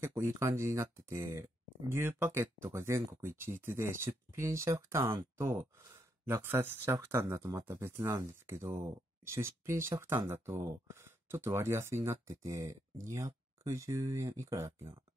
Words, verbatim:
結構いい感じになってて、Uパケットが全国一律で、出品者負担と落札者負担だとまた別なんですけど、出品者負担だとちょっと割安になってて、にひゃくじゅうえん、いくらだっけな